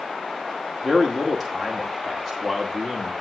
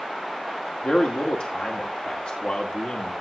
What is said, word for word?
Very little time had passed while doing